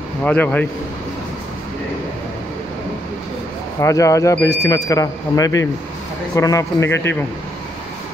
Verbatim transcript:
आजा भाई, आजा आजा, बेइज्जती मत करा। मैं भी कोरोना नेगेटिव हूँ।